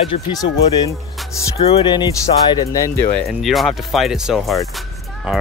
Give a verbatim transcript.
Add your piece of wood in, screw it in each side, and then do it, and you don't have to fight it so hard.